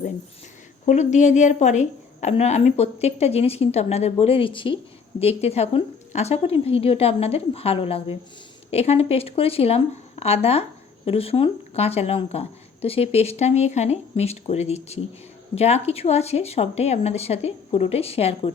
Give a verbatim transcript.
দেবেন। হলুদ দিয়ে দেওয়ার পরে আপনারা আমি প্রত্যেকটা জিনিস কিন্তু আপনাদের বলে দিচ্ছি, দেখতে থাকুন। আশা করি ভিডিওটা আপনাদের ভালো লাগবে। এখানে পেস্ট করেছিলাম আদা, রসুন, কাঁচা লঙ্কা, তো সেই পেস্টটা আমি এখানে মিক্সড করে দিচ্ছি। যা কিছু আছে সবটাই আপনাদের সাথে পুরোটাই শেয়ার করছি।